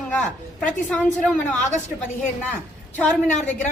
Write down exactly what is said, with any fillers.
ప్రతి సంవత్సరం మనం ఆగస్టు పదిహేనున చార్మినార్ దగ్గర